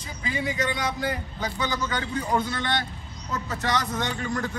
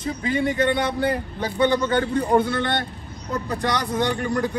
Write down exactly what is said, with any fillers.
भी नहीं करा ना आपने, लगभग लगभग गाड़ी पूरी ओरिजिनल है और पचास हजार किलोमीटर